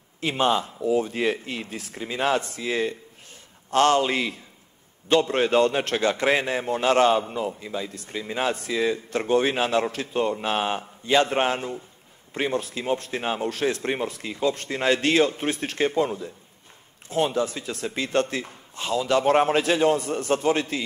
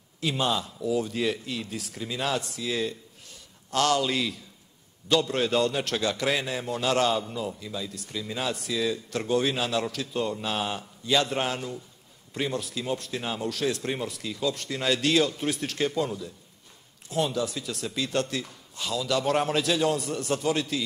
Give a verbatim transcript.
ima ovdje i diskriminacije, ali dobro je da od nečega krenemo, naravno ima i diskriminacije, trgovina naročito na Jadranu, u primorskim opštinama, u šest primorskih opština je dio turističke ponude. Onda svi će se pitati, a onda moramo nedjeljom zatvoriti